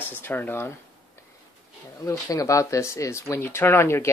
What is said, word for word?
is turned on. A little thing about this is when you turn on your gas